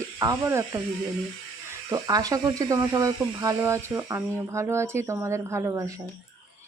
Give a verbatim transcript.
আবারও একটা ভিডিও নিয়ে। তো আশা করছি তোমরা সবাই খুব ভালো আছো, আমিও ভালো আছি তোমাদের ভালোবাসায়।